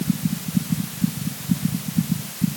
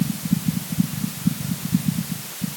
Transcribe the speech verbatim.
(no speech)